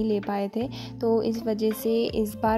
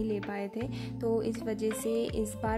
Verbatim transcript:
ले पाए थे, तो इस वजह से इस बार